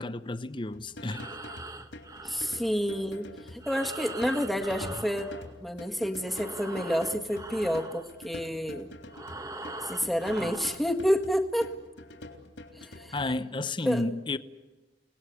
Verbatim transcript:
Cadê o Prazer Girls? Sim. Eu acho que, na verdade, eu acho que foi. Eu nem sei dizer se foi melhor ou se foi pior, porque. Sinceramente. Ai, assim, eu,